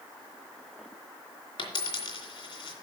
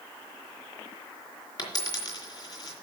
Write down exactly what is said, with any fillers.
(no speech)